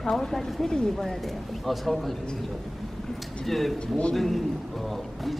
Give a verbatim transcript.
사월까지 패딩 입어야 돼요. 아, 사월까지 패딩이죠. 이제 모든 어,